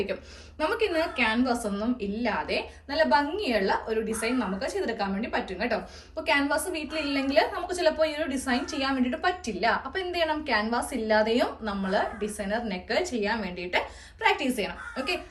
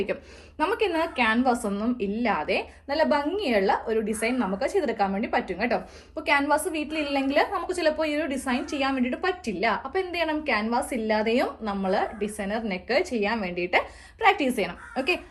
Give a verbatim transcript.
നമുക്ക് ഇന്ന് ക്യാൻവാസ് ഒന്നും ഇല്ലാതെ നല്ല ഭംഗിയുള്ള ഒരു ഡിസൈൻ നമുക്ക് ചെയ്തെടുക്കാൻ വേണ്ടി പറ്റും കേട്ടോ. അപ്പോൾ ക്യാൻവാസ് വീട്ടിലില്ലെങ്കിൽ നമുക്ക് ചിലപ്പോൾ ഈ ഒരു ഡിസൈൻ ചെയ്യാൻ വേണ്ടിയിട്ട് പറ്റില്ല. അപ്പോൾ എന്ത് ചെയ്യണം, ക്യാൻവാസ് ഇല്ലാതെയും നമ്മൾ ഡിസൈനർ നെക്ക് ചെയ്യാൻ വേണ്ടിയിട്ട് പ്രാക്ടീസ് ചെയ്യണം. ഓക്കെ,